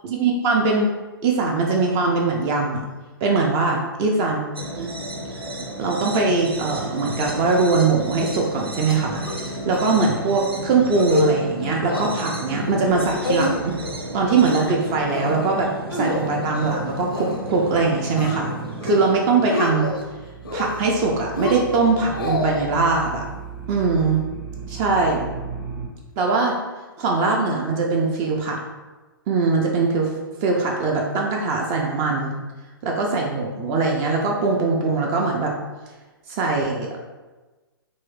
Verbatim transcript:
จะมีความเป็นอีสานมันจะมีความเป็นเหมือนยำเป็นเหมือนว่าอีสานเราต้องไปเอ่อเหมือนกับว่ารวนหมูให้สุกก่อนใช่ไหมคะแล้วก็เหมือนพวกเครื่องปรุงอะไรอย่างเงี้ยแล้วก็ผักเนี้ยมันจะมาใส่ทีหลังตอนที่เหมือนเราปิดไฟแล้วแล้วก็แบบใส่ลงไปตามหลังแล้วก็คลุกคลุกอะไรอย่างเงี้ยใช่ไหมคะคือเราไม่ต้องไปทำผักให้สุกอะไม่ได้ต้มผักลงไปในลาบอะอืมใช่แต่ว่าของลาบเหนือมันจะเป็นฟิลผัดอืมมันจะเป็นฟิลฟิลผัดเลยแบบตั้งกระทะใส่น้ำมันแล้วก็ใส่หมูอะไรเงี้ยแล้วก็ปรุงปรุงปรุงแล้วก็เหมือนแบบใส่